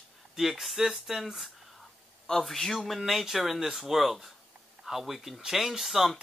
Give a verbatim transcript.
the existence of human nature in this world. How we can change something